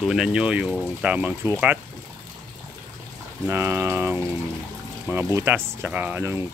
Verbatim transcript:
Tunan nyo yung tamang sukat ng mga butas, tsaka anong